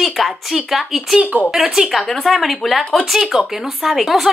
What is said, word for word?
chica, chica y chico. Pero chica que no sabe manipular o chico que no sabe cómo son